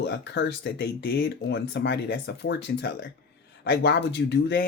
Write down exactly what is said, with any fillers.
a curse that they did on somebody that's a fortune teller. Like, why would you do that?